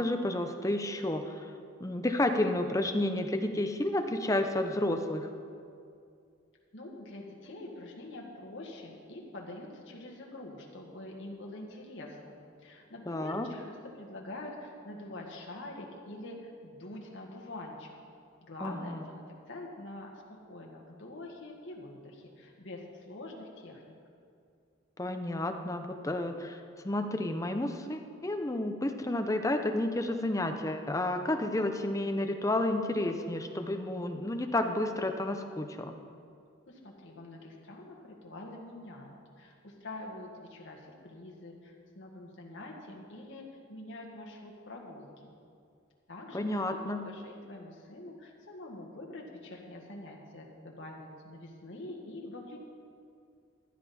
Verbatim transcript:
Скажи, пожалуйста, еще, дыхательные упражнения для детей сильно отличаются от взрослых? Ну, для детей упражнения проще и подаются через игру, чтобы им было интересно. Например, Так. часто предлагают надувать шарик или дуть на одуванчик. Главное Ага. сделать акцент на спокойном вдохе и выдохе, без сложных техник. Понятно. Вот, э, смотри, моему сыну быстро надоедают одни и те же занятия. А как сделать семейный ритуал интереснее, чтобы ему, ну, не так быстро это наскучило? Ну смотри, во многих странах ритуалы меняют. Устраивают вечера-сюрпризы с новым занятием или меняют маршрут прогулки. Также можно Понятно. предложить твоему сыну самому выбрать вечернее занятие. Это добавит новизны и вовлечения.